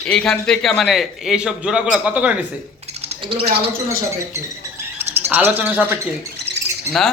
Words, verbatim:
এইখান থেকে মানে এইসব জোড়াগুলো কত করে নিছে? এগুলো ভাই আলোচনা সাপেক্ষে। আলোচনা সাপেক্ষে না?